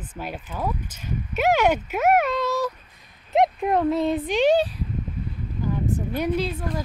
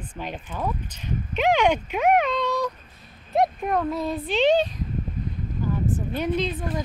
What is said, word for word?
This might have helped. Good girl. Good girl, Maisie. Um, so Mindy's a little